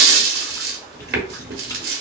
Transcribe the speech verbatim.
(no speech)